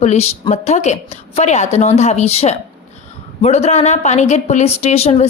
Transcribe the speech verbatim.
Police મથકે ફરિયાદ નોંધાવી છે. વડોદરાના પાનીગેટ પોલીસ સ્ટેશન